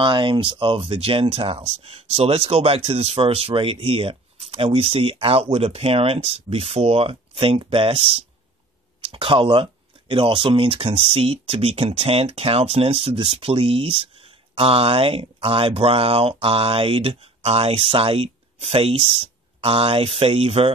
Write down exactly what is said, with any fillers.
times of the Gentiles. So let's go back to this verse right here. And we see outward appearance before, think best, color. It also means conceit, to be content, countenance, to displease, eye, eyebrow, eyed, eyesight, face, eye, favor,